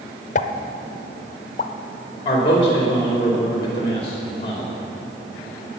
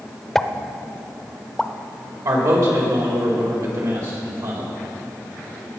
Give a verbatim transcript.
Our boats have gone overboard with the mess and fun.